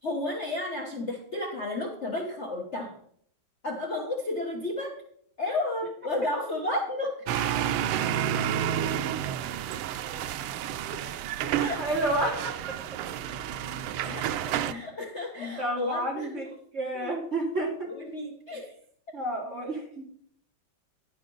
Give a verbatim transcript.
هو انا يعني عشان ضحكتلك على نكته بايخه قلتها ابقى بموت في دباديبك؟ اوعى وجع في بطنك. حلوة. طب عندك قولي. هقول